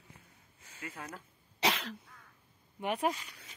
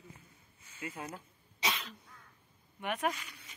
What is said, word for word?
त्यही छ हैन भछ